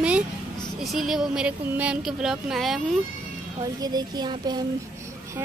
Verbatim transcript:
मैं, इसीलिए वो मेरे को मैं उनके ब्लॉग में आया हूँ। और ये देखिए यहाँ पे हम